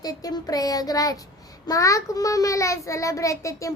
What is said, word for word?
in Prayagraj. Mahakumbh Mela is celebrated in